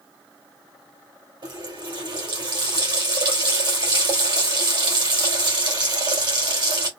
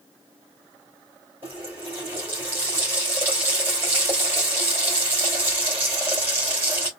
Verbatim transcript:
(no speech)